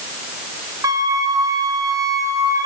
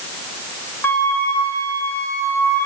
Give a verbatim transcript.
(no speech)